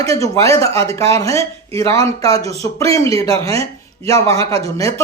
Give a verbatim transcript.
के जो वैध अधिकार हैं, ईरान का जो सुप्रीम लीडर हैं या वहाँ का जो नेतृत्व